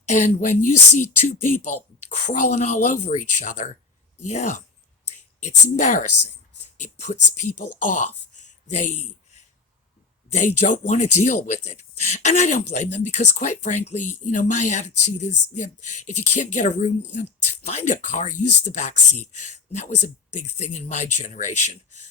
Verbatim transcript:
And when you see two people crawling all over each other, yeah, it's embarrassing. It puts people off. They, they don't want to deal with it. And I don't blame them because, quite frankly, you know, my attitude is, you know, if you can't get a room, you know, find a car, use the back seat. And that was a big thing in my generation.